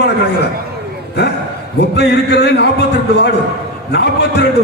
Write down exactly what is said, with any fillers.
மொத்தம் இருக்கிறது நாற்பத்தி ரெண்டு வார்டு நாற்பத்தி ரெண்டு